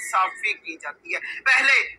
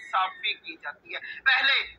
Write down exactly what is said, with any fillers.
साफी की जाती है। पहले